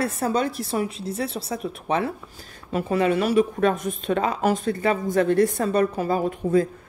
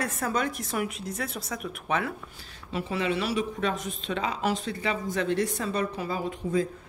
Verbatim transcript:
les symboles qui sont utilisés sur cette toile. Donc on a le nombre de couleurs juste là. Ensuite là vous avez les symboles qu'on va retrouver